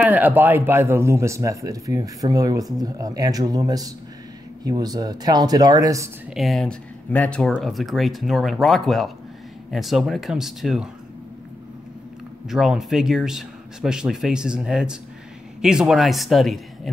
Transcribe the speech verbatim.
kind of abide by the Loomis method. If you're familiar with um, Andrew Loomis, he was a talented artist and mentor of the great Norman Rockwell. And so when it comes to drawing figures, especially faces and heads, he's the one I studied. And